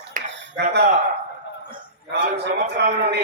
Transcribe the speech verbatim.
గత నాలుగు సంవత్సరాల నుండి